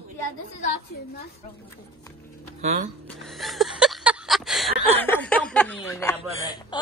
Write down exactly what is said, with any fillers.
Yeah, this is option. Huh? I'm bumping me in there, brother.